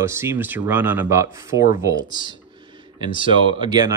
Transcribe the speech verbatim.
seems to run on about four volts. And so again,